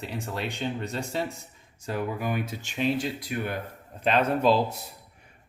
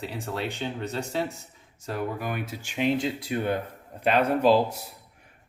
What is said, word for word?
the insulation resistance. So we're going to change it to a, a thousand volts